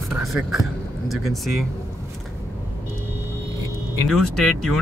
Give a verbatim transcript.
Traffic, as you can see. Indu, stay tuned.